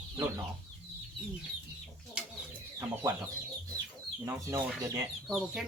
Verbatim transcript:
หล่นหนอทำมาขวัญครับมีน้องซิโน่เดือนนี้พอบอกเข้ม